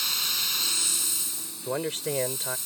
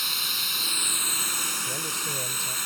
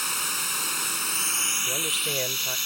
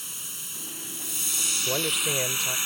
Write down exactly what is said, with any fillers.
one interesting end time.